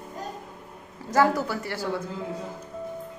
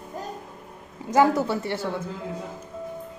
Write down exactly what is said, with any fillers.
जा तू पण तिच्यासोबत.